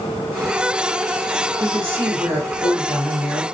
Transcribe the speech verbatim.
You can see here, it goes down here.